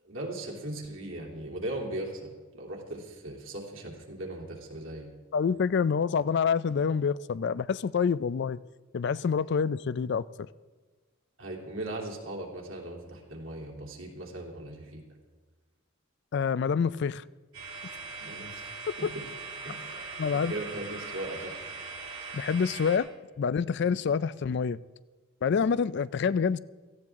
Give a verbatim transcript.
لا بس شامبيونز ليه يعني، ودايما بيخسر. لو رحت في في صف شامبيونز دايما هتخسر زيه. دي فكرة ان هو صعبان عليا عشان دايما بيخسر بقى. بحسه طيب والله يعني، بحس مراته هي اللي شريرة اكتر. هيكون مين اعز اصحابك مثلا لو انت تحت الميه؟ بسيط مثلا ولا شفيق؟ آه مدام نفيخ. انا بحب كده بتحب السواقه شكلك. بحب السواقة. بعدين تخيل السواقة تحت المية. بعدين عامة تخيل بجد